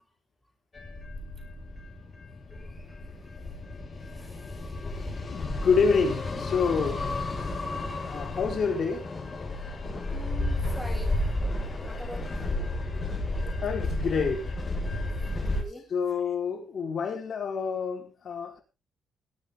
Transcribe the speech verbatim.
Good evening. So, uh, how's your day? Fine. What about Uh, it's great. you? Okay. So, while uh, uh,